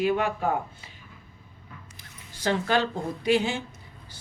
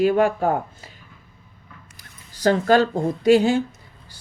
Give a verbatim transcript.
सेवा का संकल्प होते हैं।